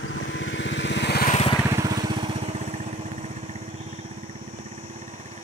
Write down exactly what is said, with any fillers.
(no speech)